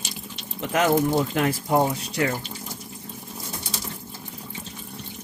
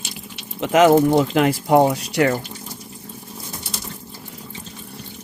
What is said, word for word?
But that'll look nice polished too.